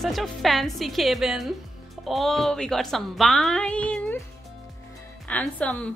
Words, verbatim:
Such a fancy cabin. Oh, we got some wine and some